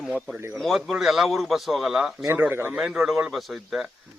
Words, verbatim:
ಮೂವತ್ಮೂರು ಹಳ್ಳಿಗಳು ಮೂವತ್ಮೂರು ಎಲ್ಲಾ ಊರಿಗೆ ಬಸ್ ಹೋಗಲ್ಲ. ಮೇನ್ ರೋಡ್ ಮೇನ್ ರೋಡ್ಗಳು ಬಸ್ ಹೋಗುತ್ತೆ.